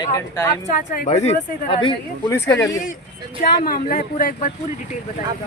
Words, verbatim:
आप चाचा एक बार थोड़ा सा इधर आ जाइए। पुलिस का क्या क्या मामला है पूरा एक बार पूरी डिटेल बताइए।